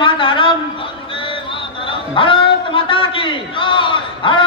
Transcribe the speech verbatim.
मातरम, भारत माता की।